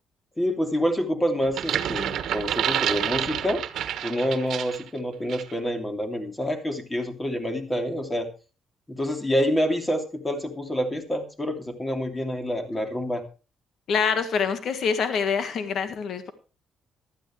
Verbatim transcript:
Sí, pues igual si ocupas más este, consejos sobre música, pues no, no, así que no tengas pena en mandarme mensaje o si quieres otra llamadita, ¿eh? O sea, entonces, y ahí me avisas qué tal se puso la fiesta. Espero que se ponga muy bien ahí la, la rumba. Claro, esperemos que sí, esa es la idea. Gracias, Luis.